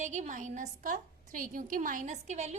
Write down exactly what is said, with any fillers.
minus का three, क्योंकि minus की वैल्यू